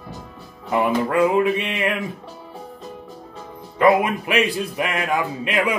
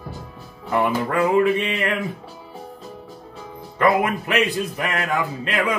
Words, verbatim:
On the road again, going places that I've never